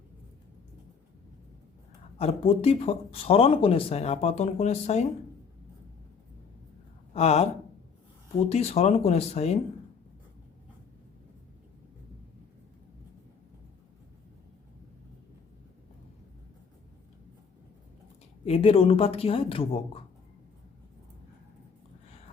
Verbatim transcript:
আর প্রতি সরণ কোণের সাইন আপাতন কোণের সাইন আর প্রতি সরণ কোণের সাইন এদের অনুপাত কি হয় ধ্রুবক।